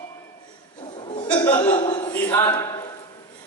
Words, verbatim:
นิทาน